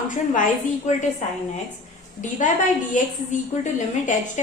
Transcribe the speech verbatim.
function y is equal to sin x, dy by dx is equal to limit h